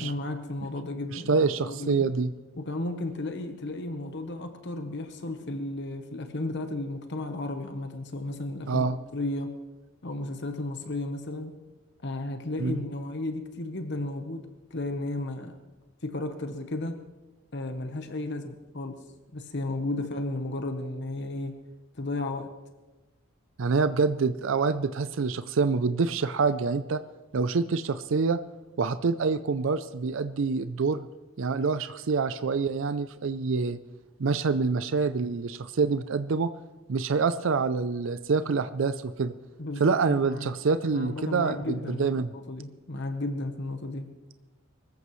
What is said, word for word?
انا معاك في الموضوع ده مش جدا. طايق الشخصية دي. وكمان ممكن تلاقي تلاقي الموضوع ده اكتر بيحصل في ال- في الافلام بتاعت المجتمع العربي عامه، سواء مثلا الافلام اه. المصريه او المسلسلات المصريه مثلا. آه، هتلاقي مم. النوعيه دي كتير جدا موجوده، تلاقي ان هي ما في كاركترز كده آه، ملهاش اي لازمه خالص، بس هي موجوده فعلا لمجرد ان هي ايه، تضيع وقت. يعني هي بجد اوقات بتحس ان الشخصيه ما بتضيفش حاجه. يعني انت لو شلت الشخصيه وحطيت اي كومبارس بيأدي الدور، يعني اللي هو شخصيه عشوائيه يعني في اي مشهد من المشاهد اللي الشخصيه دي بتقدمه، مش هيأثر على سياق الاحداث وكده. فلا بالظبط. انا انا الشخصيات أنا اللي عامه كده معاك جدا في بتضايق منها. النقطه دي، معاك جدا في النقطه دي.